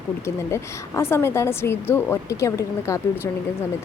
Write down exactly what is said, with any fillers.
കുടിക്കുന്നുണ്ട്. ആ സമയത്താണ് ശ്രീതു ഒറ്റയ്ക്ക് അവിടെ ഇരുന്ന് കാപ്പി കുടിച്ചുകൊണ്ടിരിക്കുന്ന സമയത്ത്